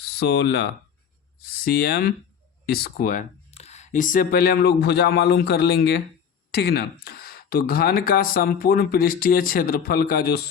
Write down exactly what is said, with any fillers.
सोलह C M square. इससे पहले हम लोग भुजा मालूम कर लेंगे, ठीक ना। तो घन का संपूर्ण पृष्ठीय क्षेत्रफल का जो